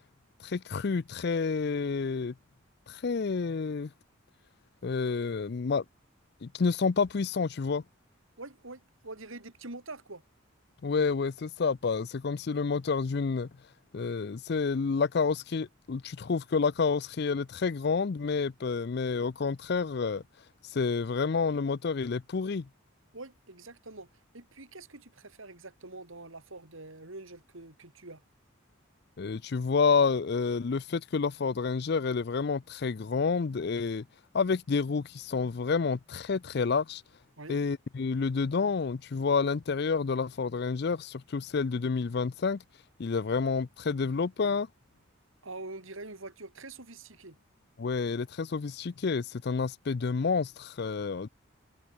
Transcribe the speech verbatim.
très cru, très, très, euh, ma- qui ne sont pas puissants, tu vois. Oui, oui, on dirait des petits motards, quoi. Ouais, ouais, c'est ça. Pas. C'est comme si le moteur d'une, euh, c'est la carrosserie. Tu trouves que la carrosserie elle est très grande, mais pe- mais au contraire, euh, c'est vraiment le moteur il est pourri. Oui, exactement. Et puis, qu'est-ce que tu préfères exactement dans la Ford euh, Ranger que, que tu as? Et tu vois, euh, le fait que la Ford Ranger, elle est vraiment très grande et avec des roues qui sont vraiment très très larges. Oui, Et, et le dedans, tu vois, à l'intérieur de la Ford Ranger, surtout celle de deux mille vingt-cinq, il est vraiment très développé, hein. ah, on dirait une voiture très sophistiquée. Ouais, elle est très sophistiquée. C'est un aspect de monstre. euh,